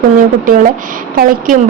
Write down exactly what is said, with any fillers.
കുഞ്ഞു കുട്ടികൾ കളിക്കുമ്പോൾ